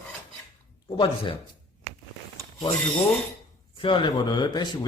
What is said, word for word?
뽑아주세요. 뽑아주시고 큐알 레버를 빼시고요.